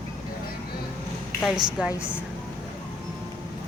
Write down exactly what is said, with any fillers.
tiles guys.